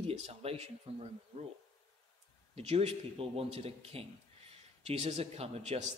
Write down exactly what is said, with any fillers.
immediate salvation from Roman rule. The Jewish people wanted a king. Jesus had come at just